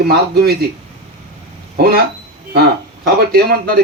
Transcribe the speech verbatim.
మార్గం ఇది, అవునా? కాబట్టి ఏమంటున్నారు